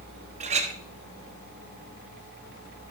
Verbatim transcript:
(no speech)